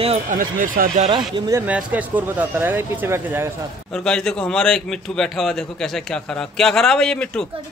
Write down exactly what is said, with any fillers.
और अनस मेरे साथ जा रहा है, ये मुझे मैच का स्कोर बताता रहेगा, पीछे बैठ के जाएगा साथ। और गाइस देखो हमारा एक मिट्टू बैठा हुआ, देखो कैसा क्या खराब क्या खराब है ये मिट्टू।